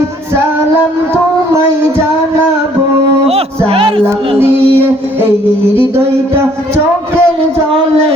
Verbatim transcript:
সালাম তোমায় জানাবো, সালাম দিয়ে এই হৃদয়টা চোখের জলে